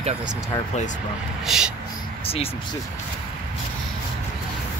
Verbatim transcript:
Got this entire place, bro. See some scissors.